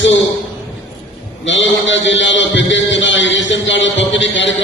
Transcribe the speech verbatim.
నల్గొండ జిల్లాలో పెద్ద ఎత్తున ఈ రేషన్ కార్డుల పంపిణీ కార్యక్రమం